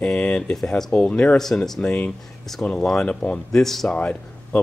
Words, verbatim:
And if it has Old Neris in its name, it's going to line up on this side